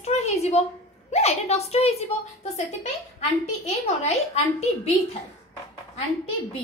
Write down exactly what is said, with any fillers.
हो जिवो ना एटा नष्ट हो जिवो तो सेति पे एंटी ए नराई एंटी बी थाए एंटी बी